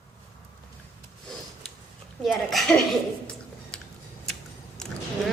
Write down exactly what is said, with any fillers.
Ya rekan.